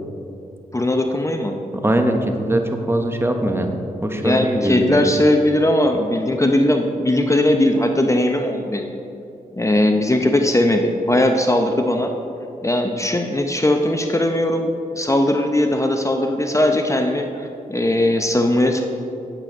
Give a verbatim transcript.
Buruna dokunmayı mı? Aynen, kediler çok fazla şey yapmıyor yani. Hoşlarına Yani gidiyor kediler gibi. sevebilir ama bildiğim kadarıyla bildiğim kadarıyla değil. Hatta deneyimim oldu benim. Ee, bizim köpek sevmedi. Bayağı bir saldırdı bana. Yani düşün, ne tişörtümü çıkaramıyorum. Saldırır diye, daha da saldırır diye sadece kendimi ee, savunmaya çalışıyorum.